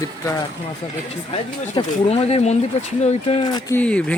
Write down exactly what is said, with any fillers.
এখন আশা করছি। আচ্ছা, পুরোনো যে মন্দিরটা ছিল ওইটা কি